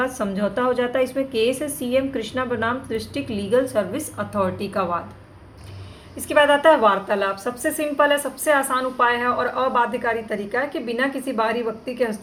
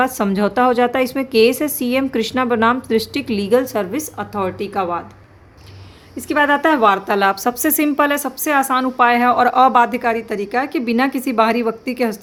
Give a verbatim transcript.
समझौता हो जाता है। इसमें केस है सीएम कृष्णा बनाम डिस्ट्रिक्ट लीगल सर्विस अथॉरिटी का वाद। इसके बाद आता है वार्तालाप। सबसे सिंपल है, सबसे आसान उपाय है और अबाध्यकारी तरीका है कि बिना किसी बाहरी व्यक्ति के